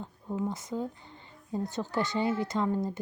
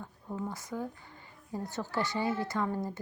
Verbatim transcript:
olması. Yani çok qəşəng, vitaminli bir